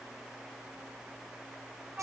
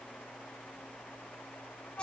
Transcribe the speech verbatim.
(no speech)